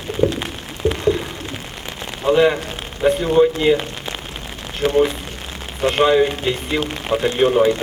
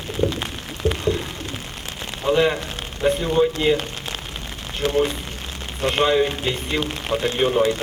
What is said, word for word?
Але на сьогодні чомусь сажають бійців батальйону Айдар.